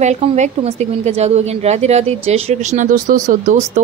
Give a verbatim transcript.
Welcome back to मस्ती queen का जादू अगेन। राधे राधे, जय श्री कृष्णा दोस्तों। सो दोस्तों